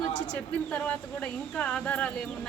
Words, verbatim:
వచ్చి చెప్పిన తర్వాత కూడా ఇంకా ఆధారాలు ఏమున్నాయి?